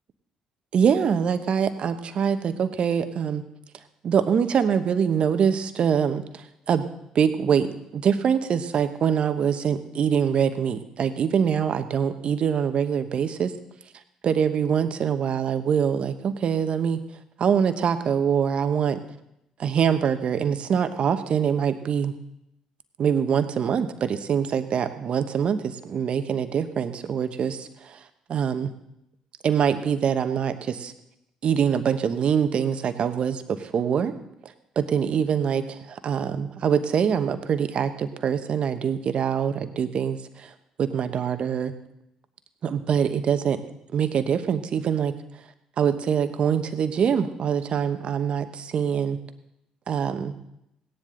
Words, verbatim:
Yeah, like I I've tried like okay, um the only time I really noticed um a big weight difference is like when I wasn't eating red meat. Like even now I don't eat it on a regular basis, but every once in a while I will like okay, let me I want a taco or I want a hamburger and it's not often. It might be maybe once a month, but it seems like that once a month is making a difference or just um it might be that I'm not just eating a bunch of lean things like I was before, but then even like um, I would say I'm a pretty active person. I do get out, I do things with my daughter, but it doesn't make a difference. Even like I would say like going to the gym all the time, I'm not seeing um